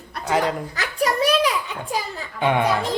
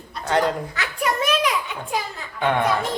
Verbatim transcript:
ആരാണ്?